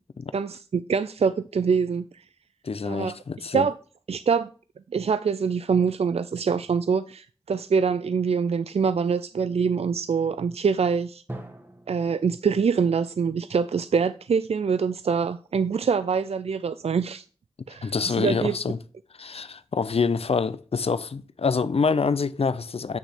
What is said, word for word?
Ganz, ganz verrückte Wesen. Die sind Aber echt ich witzig. glaube ich glaube, ich habe ja so die Vermutung, das ist ja auch schon so, dass wir dann irgendwie, um den Klimawandel zu überleben, uns so am Tierreich, äh, inspirieren lassen. Und ich glaube, das Bärtierchen wird uns da ein guter, weiser Lehrer sein. Das Das würde ich auch Überleben. so. Auf jeden Fall ist auf, also meiner Ansicht nach ist das ein